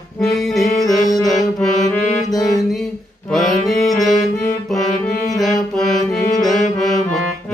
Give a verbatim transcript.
ni ni da da pa ni da ni pa ni da ni pa ni da pa ni da pa ma